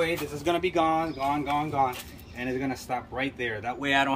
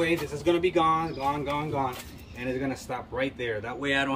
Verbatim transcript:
This is gonna be gone, gone, gone, gone, and it's gonna stop right there. That way I don't